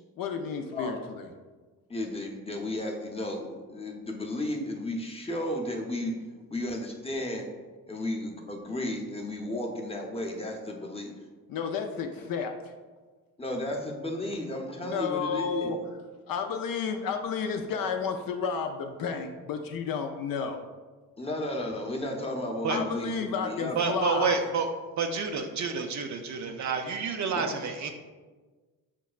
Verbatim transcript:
what it means spiritually. Um, yeah, that, that we have to know. The, the belief is we show that we we understand and we agree and we walk in that way. That's the belief. No, that's accept. No, that's a belief. I'm telling no, you what it is. I believe I believe this guy wants to rob the bank, but you don't know. No, no, no, no. We're not talking about what I believe I can but, but wait, but, but Judah, Judah, Judah, Judah. Now you utilizing the